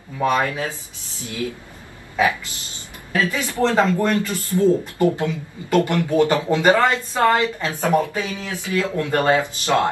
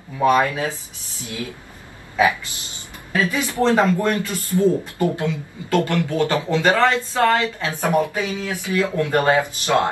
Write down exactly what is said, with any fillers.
minus C X. And at this point I'm going to swap top and, top and bottom on the right side and simultaneously on the left side.